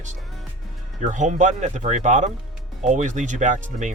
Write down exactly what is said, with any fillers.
Your home button at the very bottom always leads you back to the main